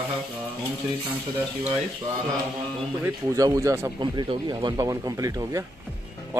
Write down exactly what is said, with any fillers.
ओम श्री शाम सदा शिवाय स्वाहा। तो भाई पूजा वूजा सब कंप्लीट होगी, हवन पवन कंप्लीट हो गया।